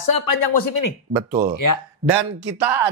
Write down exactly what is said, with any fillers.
sepanjang musim ini. Betul. Ya. Dan kita